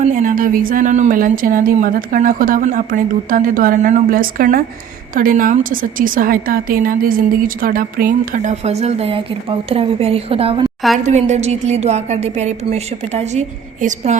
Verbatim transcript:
ਇਹਨਾਂ ਦਾ ਵੀਜ਼ਾ ਇਹਨਾਂ ਨੂੰ ਮਿਲਣ 'ਚ ਇਹਨਾਂ ਦੀ ਮਦਦ ਕਰਨਾ। ਖੁਦਾਵੰਦ ਆਪਣੇ ਦੂਤਾਂ ਦੇ ਦੁਆਰਾ ਇਹਨਾਂ ਨੂੰ ਬਲੈਸ ਕਰਨਾ। ਤੁਹਾਡੇ ਨਾਮ 'ਚ ਸੱਚੀ ਸਹਾਇਤਾ ਅਤੇ ਇਹਨਾਂ ਦੀ ਜ਼ਿੰਦਗੀ 'ਚ ਤੁਹਾਡਾ ਪ੍ਰੇਮ, ਤੁਹਾਡਾ ਫਜ਼ਲ, ਦਇਆ, ਕਿਰਪਾ ਉੱਥੇ ਰਹੇ ਪਿਆਰੇ ਖੁਦਾਵੰਦ। ਹਰ ਦਵਿੰਦਰਜੀਤ ਲਈ ਦੁਆ ਕਰਦੇ ਪਿਆਰੇ ਪਰਮੇਸ਼ਰ ਪਿਤਾ ਜੀ। ਇਸ